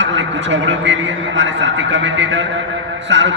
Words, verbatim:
कुछ खबरों के लिए हमारे साथी कमेंटेटर शाहरुख